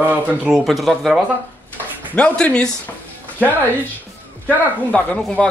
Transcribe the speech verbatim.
uh, pentru, pentru toată treaba asta. Mi-au trimis chiar aici, chiar acum, dacă nu cumva